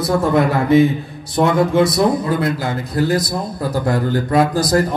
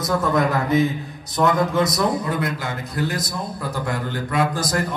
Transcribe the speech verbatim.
तपाईहरुलाई हामी स्वागत गर्छौं। टुर्नामेन्टलाई हामी खेल्ने छौं र तपाईहरुले प्रार्थना सहित